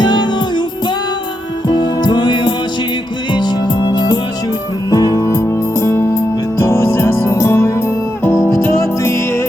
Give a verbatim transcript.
я не впала, твої очі кличуть, хочуть мене.